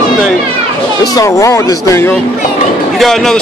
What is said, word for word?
There's something wrong with this thing, yo. You got another